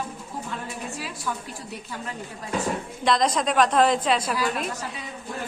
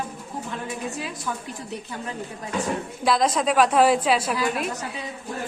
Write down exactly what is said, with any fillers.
খুব ভালো লেগেছে, সব কিছু দেখে আমরা নিতে পারছি। দাদার সাথে কথা হয়েছে আশা করি।